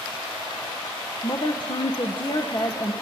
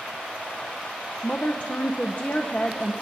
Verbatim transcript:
Mother turned her dear head and